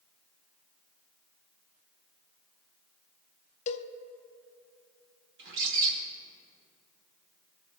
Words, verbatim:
(no speech)